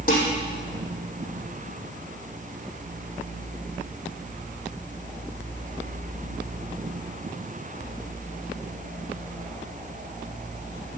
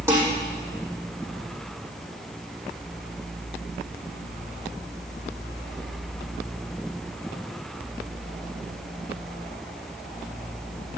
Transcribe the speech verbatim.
(no speech)